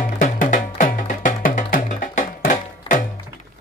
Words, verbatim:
(no speech)